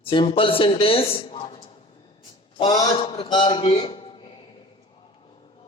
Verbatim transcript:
simple sentence पांच प्रकार के